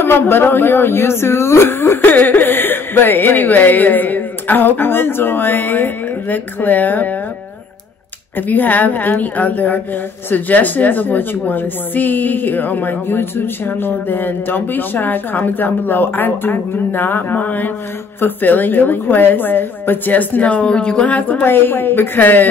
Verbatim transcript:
my butt on here on YouTube. But anyways, I hope you enjoy the clip. If you have any other suggestions of what you want to see here on my YouTube channel, then don't be shy. Comment down below. I do not mind fulfilling your requests, but just know you're going to have to wait because